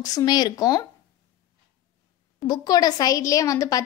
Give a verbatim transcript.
நோட்ஸுமே இருக்கும். புக்கோட சைட்லேயே வந்து பார்த்து